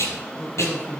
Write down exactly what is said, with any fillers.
Okay.